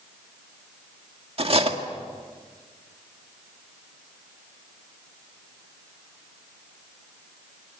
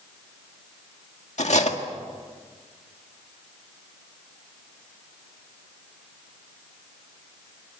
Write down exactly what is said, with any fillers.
(no speech)